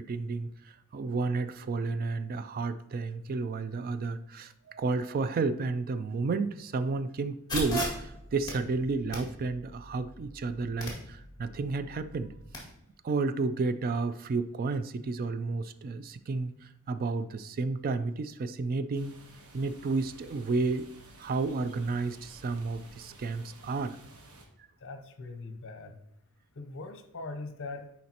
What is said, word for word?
pretending one had fallen and hurt the ankle while the other called for help. And the moment someone came close, they suddenly laughed and hugged each other like nothing had happened. All to get a few coins. It is almost uh, seeking about the same time. It is fascinating in a twist way how organized some of the scams are. That's really bad. The worst part is that